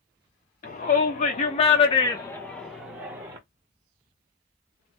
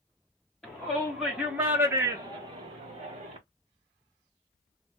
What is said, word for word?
Oh, the humanities!